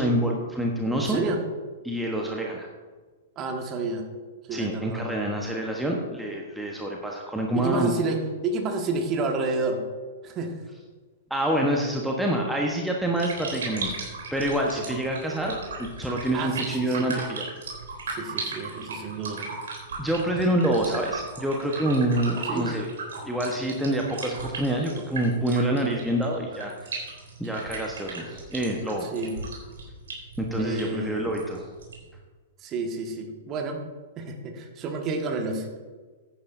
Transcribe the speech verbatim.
Usain Bolt frente a un ¿En oso serio? y el oso le gana. Ah, no sabía que era Sí, tan en carrera, en rápido. aceleración, le, le sobrepasa. Corren ¿Y como qué pasa a... si le, ¿y qué pasa si le giro alrededor? Ah, bueno, ese es otro tema. Ahí sí ya tema de estrategia, men. Pero igual, si te llega a cazar, solo tienes Ah, un sí, sí, cuchillo de sí. mantequilla. Sí, sí, sí, eso sin duda. Yo prefiero un lobo, ¿sabes? Yo creo que un, no sé, Sí. igual sí tendría pocas oportunidades. Yo creo que un puño en la nariz bien dado y ya, ya cagaste, oso. Eh, lobo. Sí. Entonces yo prefiero el Eh, lobito. sí, sí, sí. Bueno, yo me quedé con el oso.